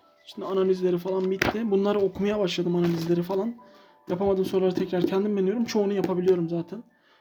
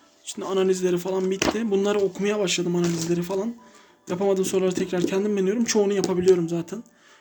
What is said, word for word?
Şimdi analizleri falan bitti. Bunları okumaya başladım, analizleri falan. Yapamadığım soruları tekrar kendim deniyorum. Çoğunu yapabiliyorum zaten.